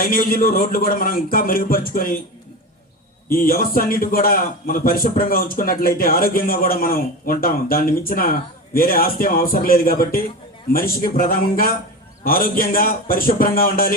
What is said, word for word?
డ్రైనేజీలు రోడ్లు కూడా మనం ఇంకా మెరుగుపరుచుకొని ఈ వ్యవస్థ అన్నిటి కూడా మనం పరిశుభ్రంగా ఉంచుకున్నట్లయితే ఆరోగ్యంగా కూడా మనం ఉంటాం. దాన్ని మించిన వేరే ఆస్తి అవసరం లేదు. కాబట్టి మనిషికి ప్రధానంగా ఆరోగ్యంగా పరిశుభ్రంగా ఉండాలి.